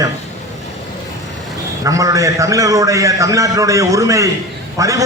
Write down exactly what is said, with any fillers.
நம்மளுடைய தமிழர்களுடைய தமிழ்நாட்டினுடைய உரிமை பறிபோ